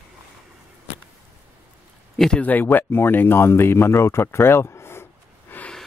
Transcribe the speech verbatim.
It is a wet morning on the Munro Truck Trail.